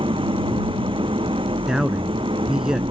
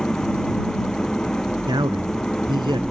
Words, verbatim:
Doubting, he yet